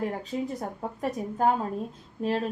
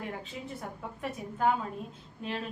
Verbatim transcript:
రక్షించు సద్భక్త చింతామణి నేడు